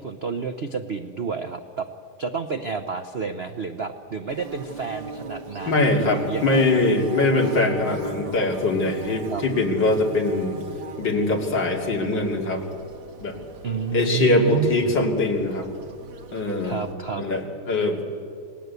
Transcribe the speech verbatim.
คุณต้นเลือกที่จะบินด้วยครับแบบจะต้องเป็น Airbus เลยไหมหรือแบบหรือไม่ได้เป็นแฟนขนาดนั้นไม่ครับไม่ไม่ได้เป็นแฟนขนาดนั้นแต่ส่วนใหญ่ที่ที่บินก็จะเป็นบินกับสายสีน้ำเงินนะครับแบบเอเชียบูติกซัมติงครับเออครับครับเออ